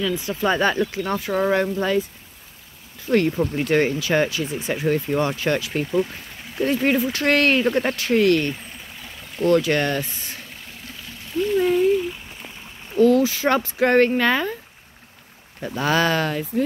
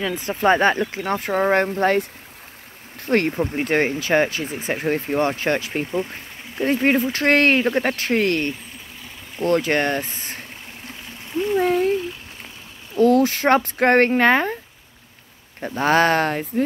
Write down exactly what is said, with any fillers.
and stuff like that, looking after our own place. Well, you probably do it in churches, et cetera, if you are church people. Look at this beautiful tree. Look at that tree. Gorgeous. Anyway, all shrubs growing now. Look at that.